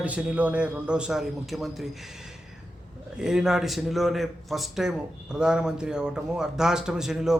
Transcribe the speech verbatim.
శనిలోనే రెండోసారి ముఖ్యమంత్రి, ఏలినాటి శనిలోనే ఫస్ట్ టైం ప్రధానమంత్రి అవ్వటము, అర్ధాష్టమి శనిలో